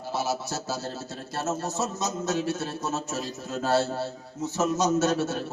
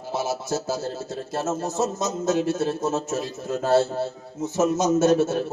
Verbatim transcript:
পালাচ্ছে তাদের ভিতরে। কেন? মুসলমানদের ভিতরে কোনো চরিত্র নাই, মুসলমানদের ভিতরে